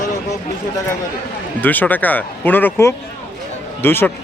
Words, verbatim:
দুইশো টাকা পনেরো খুব দুইশো